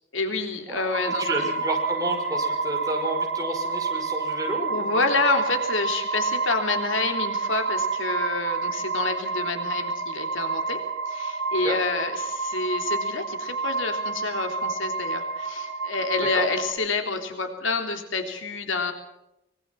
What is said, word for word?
Et oui, ouais, ouais, non Tu l'as mais découvert comment? Parce que tu as tu avais envie de te renseigner sur l'histoire du vélo ou? Voilà, en fait, heu, je suis passée par Mannheim une fois parce que donc c'est dans la ville de Mannheim qu'il a été inventé et OK. heu, c'est cette ville-là qui est très proche de la frontière, heu, française d'ailleurs. Elle elle, heu, D'accord. elle célèbre, tu vois, plein de statues d'un